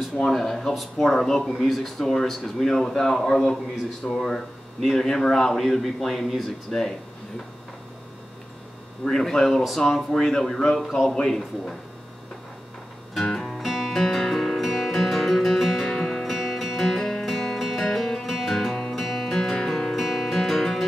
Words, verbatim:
Just want to help support our local music stores, because we know without our local music store, neither him or I would either be playing music today. Nope. We're going to play a little song for you that we wrote called Waiting For.